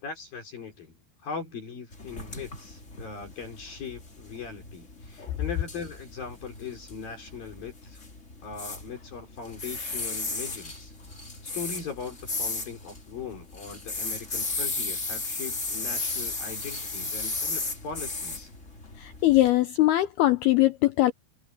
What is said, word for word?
That's fascinating. How belief in myths uh, can shape reality. Another example is national myth, uh, myths or foundational legends. Stories about the founding of Rome or the American frontier have shaped national identities and poli- policies. Yes, might contribute to culture.